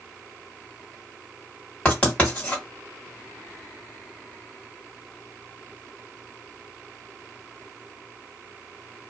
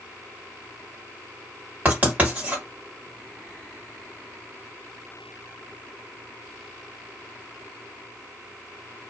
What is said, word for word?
(no speech)